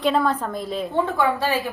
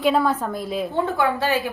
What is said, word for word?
என்னமா சமையல்? பூண்டு குழம்பு தான் வைக்க